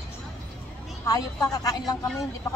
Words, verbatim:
Hayop pa, kakain lang kami, hindi pa